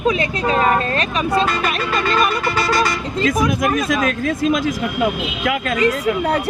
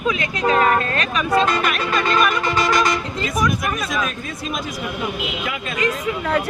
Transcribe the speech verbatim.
को लेके गया है, कम से कम करने वालों को पकड़ो। किस नजरिए से देख रही है सीमा जी इस घटना को, क्या कह रही है?